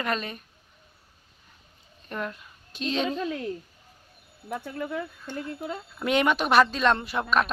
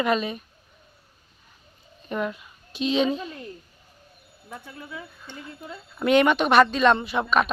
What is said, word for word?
খালে এবার কি জানি বাচ্চাগুলোকে খেলে কি করে আমি এইমাত্র ভাত দিলাম সব কাটা